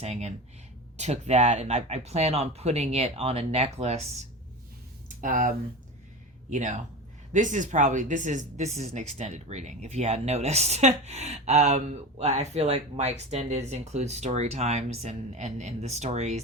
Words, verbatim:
and took that, and I, I plan on putting it on a necklace. Um, you know, this is probably, this is, this is an extended reading, if you hadn't noticed. um, I feel like my extendeds include story times and, and, and the stories